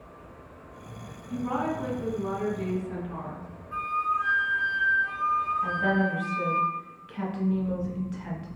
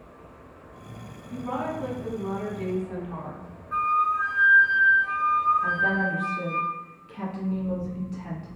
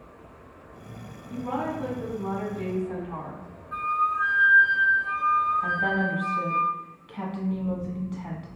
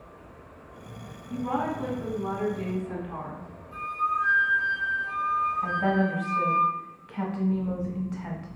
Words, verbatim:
Erotic linked with modern Jane Centaur. I then understood Captain Nemo's intent.